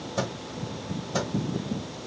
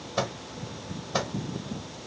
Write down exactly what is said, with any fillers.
(no speech)